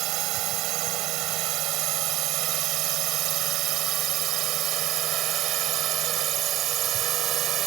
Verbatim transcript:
(no speech)